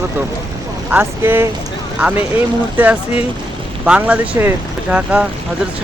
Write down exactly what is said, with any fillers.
তো আজকে আমি এই মুহূর্তে আছি বাংলাদেশের ঢাকা হযরত